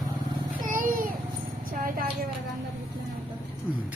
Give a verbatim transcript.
చాయ్ తాగే వరకు అందరు